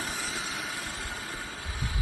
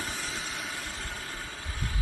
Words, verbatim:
(no speech)